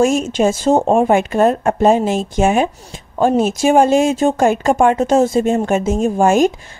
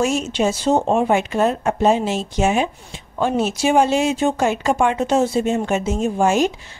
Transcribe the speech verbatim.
कोई जेसो और white colour apply नहीं किया है। और नीचे वाले जो काइट का पार्ट होता है उसे भी हम कर देंगे वाइट।